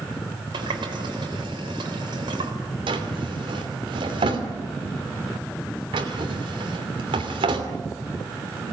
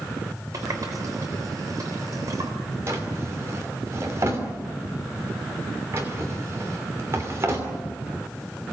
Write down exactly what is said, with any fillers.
(no speech)